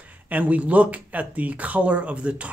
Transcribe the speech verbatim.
and we look at the color of the